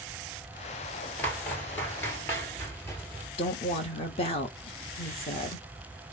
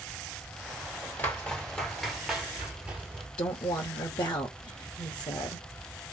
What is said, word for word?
Don't want her about, he said.